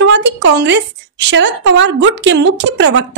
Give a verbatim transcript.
राष्ट्रवादी कांग्रेस शरद पवार गुट के मुख्य प्रवक्ता